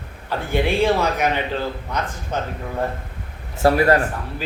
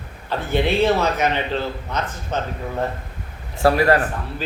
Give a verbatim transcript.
അത് ജനകീയമാക്കാനായിട്ട് മാർക്സിസ്റ്റ് പാർട്ടിക്കുള്ള സംവിധാനം